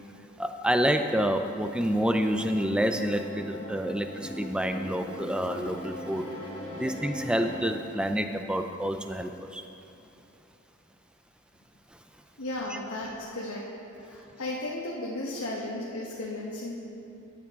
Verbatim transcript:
Uh, I like uh, working more using less electric, uh, electricity, buying local, uh, local food. These things help the planet, but also help us. Yeah, that's correct. I think the biggest challenge is convincing